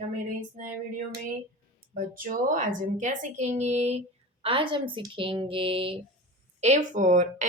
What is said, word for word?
मेरे इस नए वीडियो में। बच्चों आज हम क्या सीखेंगे? आज हम सीखेंगे ए फॉर